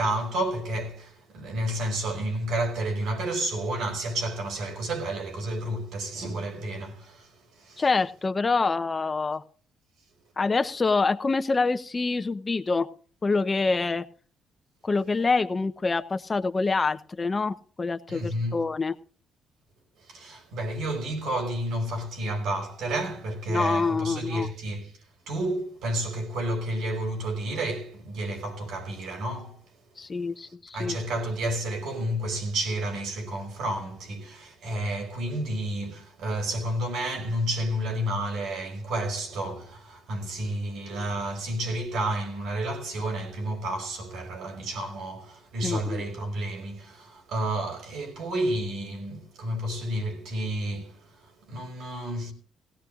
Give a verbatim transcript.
perché nel senso, in un carattere di una persona si accettano sia le cose belle che le cose brutte, se si vuole bene. Certo, però adesso è come se l'avessi subito quello che, quello che lei comunque ha passato con le altre, no? Con le altre Mhm. persone. Bene, io dico di non farti abbattere perché, come posso No, no. dirti, tu penso che quello che gli hai voluto dire gliel'hai fatto capire, no? Sì, sì, Hai sì. cercato di essere comunque sincera nei suoi confronti e quindi eh, secondo me non c'è nulla di male in questo, anzi la sincerità in una relazione è il primo passo per, eh, diciamo, Mm, risolvere mm. i problemi. Eh, e poi, come posso dirti, non...